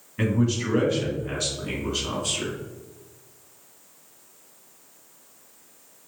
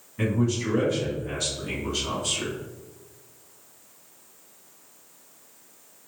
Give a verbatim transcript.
"In which direction?" asked the English officer.